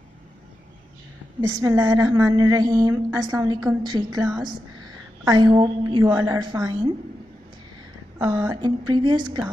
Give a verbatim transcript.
Bismillahirrahmanirrahim. Assalamu alaikum three class. I hope you all are fine. Uh, in previous class